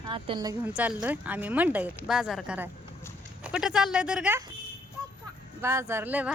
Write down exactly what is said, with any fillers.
आत्यांना घेऊन चाललोय आम्ही मंडईत बाजार कराय. कुठं चाललोय दुर्गा? बाजार लय